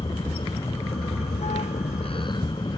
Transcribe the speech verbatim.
(no speech)